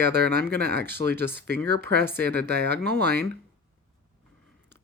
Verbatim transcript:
together, and I'm going to actually just finger press in a diagonal line